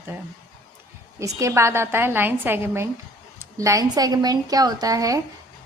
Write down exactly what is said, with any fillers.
है। इसके बाद आता है लाइन सेगमेंट। लाइन सेगमेंट क्या होता है